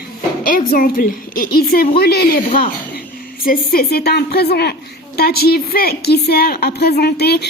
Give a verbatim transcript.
Exemple, il s'est brûlé les bras. C'est un présentatif qui sert à présenter